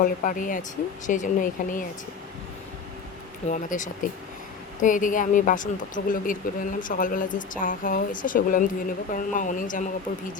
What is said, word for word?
কলের পাড়ে আছি, সেই জন্য এখানেই আছি ও আমাদের সাথেই। তো এইদিকে আমি বাসনপত্রগুলো বের করে আনলাম, সকালবেলা যে চা খাওয়া হয়েছে সেগুলো আমি ধুয়ে নেবো, কারণ মা অনেক জামা কাপড় ভিজিয়ে